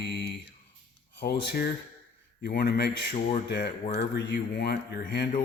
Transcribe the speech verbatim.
the hose here, you want to make sure that wherever you want your handle